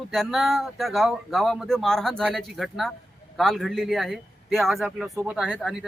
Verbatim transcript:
त्यांना त्या गाव गावामध्ये मारहाण झाल्याची घटना काल घडलेली आहे. ते आज आपल्या सोबत आहेत आणि